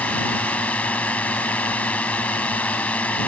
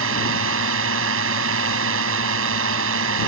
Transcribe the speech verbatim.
(no speech)